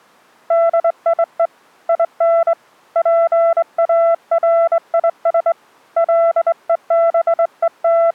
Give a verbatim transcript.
(no speech)